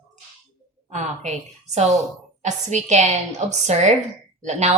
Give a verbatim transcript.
Ah, okay. So as we can observe now